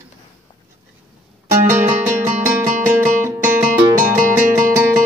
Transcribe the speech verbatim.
(no speech)